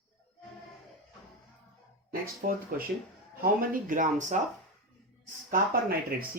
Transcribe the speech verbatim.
Next, fourth question. How many grams of copper nitrate, C